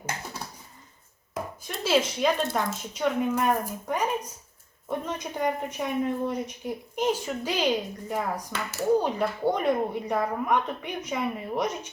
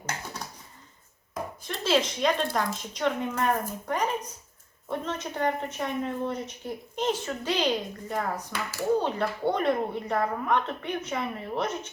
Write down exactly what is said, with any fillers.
Сюди ж я додам ще чорний мелений перець, одну четверту чайної ложечки. І сюди для смаку, для кольору і для аромату пів чайної ложечки